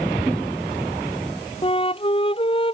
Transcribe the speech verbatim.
(no speech)